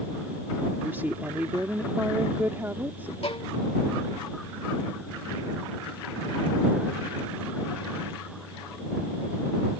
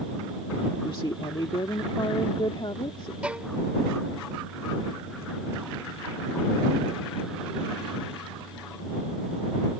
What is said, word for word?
You see any good in acquiring good habits?